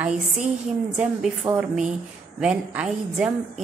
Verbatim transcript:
I see him jump before me when I jump